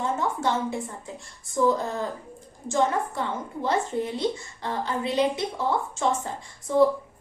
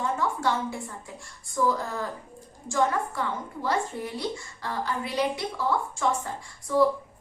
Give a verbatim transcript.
John of Gaunt এর সাথে। So uh, John of Gaunt was really uh, a relative of Chaucer. So